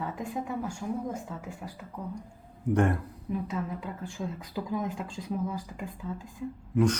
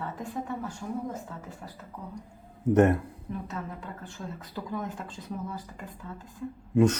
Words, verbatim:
Статися там, а що могло статися ж такого? Де? Ну там, наприклад, що як стукнулось, так щось могло аж таке статися? Ну